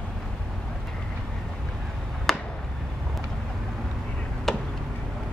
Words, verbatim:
(no speech)